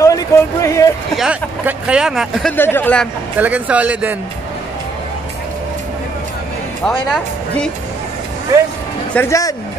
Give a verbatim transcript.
Only Cobra here. Yeah, kaya nga. Na-joke lang. Talagang solid din. Okay na? G? Sir Jan!